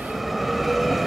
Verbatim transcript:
(no speech)